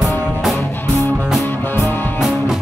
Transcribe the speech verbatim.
(no speech)